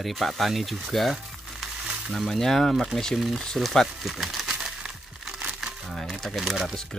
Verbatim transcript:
dari Pak Tani juga, namanya magnesium sulfat gitu. Nah ini pakai dua ratus gram.